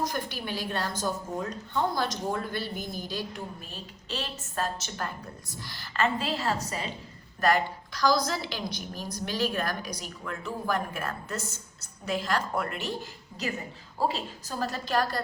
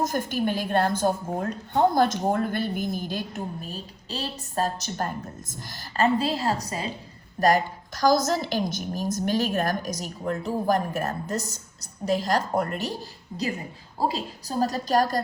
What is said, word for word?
two hundred fifty milligrams of gold. How much gold will be needed to make eight such bangles? And they have said that one thousand milligrams means milligram is equal to one gram. This they have already given. Okay, so मतलब क्या कर